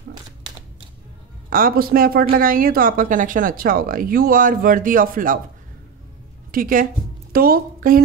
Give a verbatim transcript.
आप उसमें एफर्ट लगाएंगे तो आपका कनेक्शन अच्छा होगा। You are worthy of love, ठीक है। तो कहीं